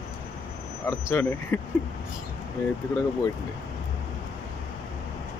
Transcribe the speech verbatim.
അടച്ചോനെ മേത്തിക്കൂടെ ഒക്കെ പോയിട്ടുണ്ട്.